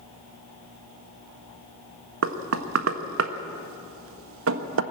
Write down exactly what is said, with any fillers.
(no speech)